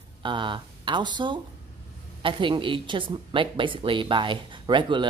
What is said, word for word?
Uh, also, I think it just make basically by regular